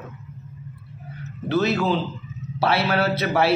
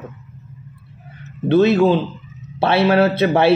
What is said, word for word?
দুই গুণ পাই মানে হচ্ছে বাইশ